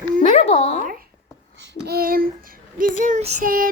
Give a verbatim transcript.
Merhaba. Ee, bizim şeye